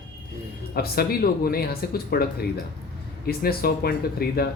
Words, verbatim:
अब सभी लोगों ने यहाँ से कुछ प्रोडक्ट खरीदा, इसने सौ पॉइंट का खरीदा,